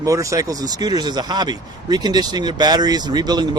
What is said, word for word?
Motorcycles and scooters as a hobby, reconditioning their batteries and rebuilding the